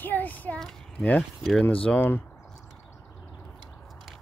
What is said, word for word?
Yeah, you're in the zone.